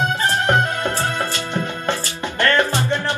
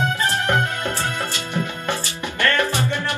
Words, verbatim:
मैं मगन